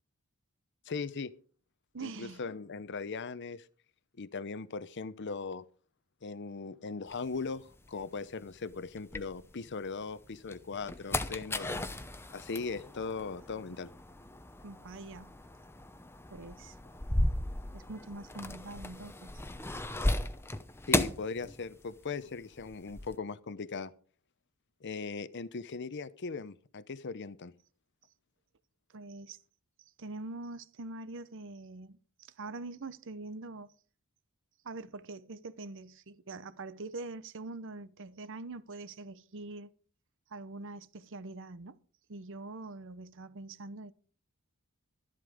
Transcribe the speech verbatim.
Sí, sí, incluso en, en radianes y también, por ejemplo, en, en los ángulos, como puede ser, no sé, por ejemplo, pi sobre dos, pi sobre cuatro, seno, así es todo, todo mental. Vaya, pues es mucho más complicado entonces. Sí, podría ser, pu- puede ser que sea un, un poco más complicada. Eh, en tu ingeniería, ¿qué ven? ¿A qué se orientan? Pues tenemos temario de... Ahora mismo estoy viendo... A ver, porque es depende. Si a a partir del segundo o del tercer año puedes elegir alguna especialidad, ¿no? Y yo lo que estaba pensando es